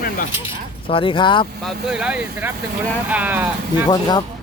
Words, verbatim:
สวัสดีครับเป่าตุ้ยแล้วสนับสนุนอ่ากี่คนครับ